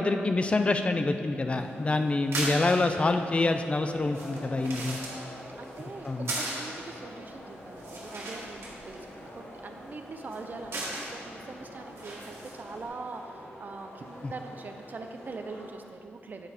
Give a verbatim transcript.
ఇద్దరికి మిస్అండర్స్టాండింగ్ వచ్చింది కదా, దాన్ని మీరు ఎలాగోలా సాల్వ్ చేయాల్సిన అవసరం ఉంటుంది కదా. ఇది అన్నిటిని సాల్వ్ చేయాలంటే మిస్అండర్స్టాండింగ్ చాలా కింద నుంచి, చాలా కింద లెవెల్ నుంచి వస్తాయి, రూట్ లెవెల్.